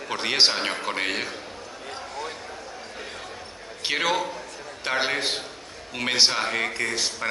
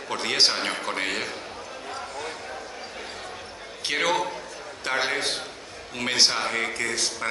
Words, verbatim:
por diez años con ella. Quiero darles un mensaje que es para